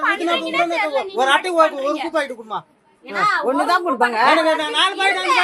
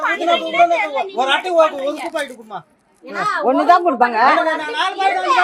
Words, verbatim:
ஒண்ணுதான் கொடுப்பாங்க.